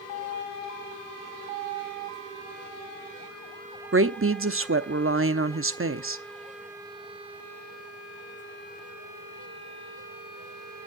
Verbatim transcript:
Great beads of sweat were lying on his face.